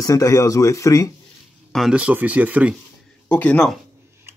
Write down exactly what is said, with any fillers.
center here as well, three, and the surface here, three. Okay, now